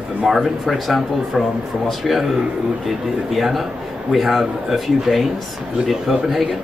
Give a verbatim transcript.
Marvin, for example, from, from Austria, who, who did Vienna. We have a few Danes who did Copenhagen.